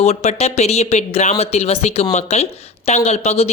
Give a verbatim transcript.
உட்பட்ட பெரியபேட் கிராமத்தில் வசிக்கும் மக்கள் தங்கள் பகுதி